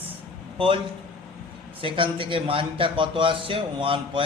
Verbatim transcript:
volt, সেখান থেকে মানটা কত আসছে ওয়ান পয়েন্ট